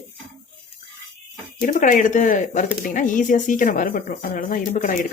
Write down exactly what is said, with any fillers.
இரும்பு கடாய் எடுத்து வறுத்துக்கிட்டிங்கன்னா ஈஸியாக சீக்கிரம் வறுபட்டுரும். அதனால தான் இரும்பு கடாய் எடுக்க